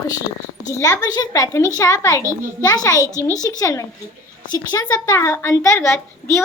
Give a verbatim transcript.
कशी? जिल्हा परिषद प्राथमिक शाळा पारडी या शाळेची मी शिक्षण मंत्री. शिक्षण सप्ताह अंतर्गत दिवस